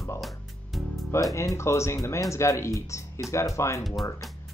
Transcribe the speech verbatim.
baller. But in closing, the man's got to eat. He's got to find work.